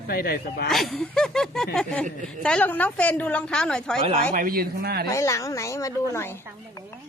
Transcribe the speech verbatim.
ใส่ได้สบายใส่ลงน้องเฟนดูรองเท้าหน่อยถอยถอยหลังไปไปยืนข้างหน้าดิถอยหลังไหนมาดูหน่อย